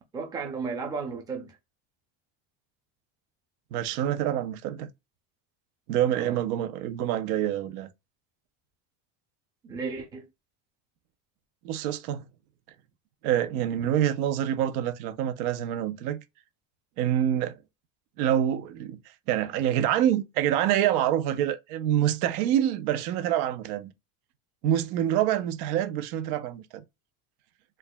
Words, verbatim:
اتوقع انهم يلعبوا على المرتده. برشلونة تلعب على المرتدة ده يوم الأيام اه. الجمعة الجمعة الجاية ولا؟ ليه؟ بص يا اسطى، آه يعني من وجهة نظري برضه التي لا قيمة لها زي ما أنا قلت لك، إن لو يعني يا جدعان يا جدعان هي معروفة كده، مستحيل برشلونة تلعب على المرتدة. مست... من رابع المستحيلات برشلونة تلعب على المرتدة.